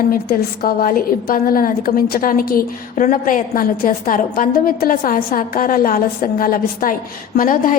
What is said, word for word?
మీరు తెలుసుకోవాలి. ఇబ్బందులను అధిగమించడానికి రుణ ప్రయత్నాలు చేస్తారు. బంధుమిత్రుల సహాయ సహకారాలు ఆలస్యంగా లభిస్తాయి. మనోధైర్యం